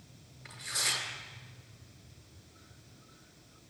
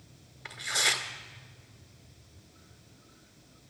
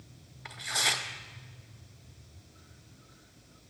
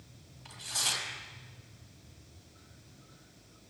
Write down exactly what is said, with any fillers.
(no speech)